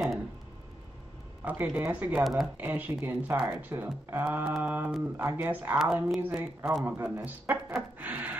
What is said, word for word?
Okay, dance together. And she getting tired too. Um, I guess island music. Oh my goodness.